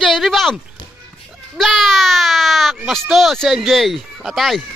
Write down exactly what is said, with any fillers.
J, rebound! Black! Bastos si M J. Patay.